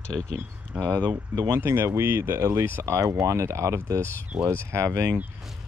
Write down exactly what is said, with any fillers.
taking. Uh, the, the one thing that we, that at least I wanted out of this was having